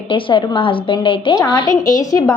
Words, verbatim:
పెట్టేశారు మా హస్బెండ్ అయితే. Starting AC